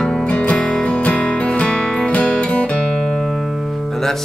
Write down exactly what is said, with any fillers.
(no speech)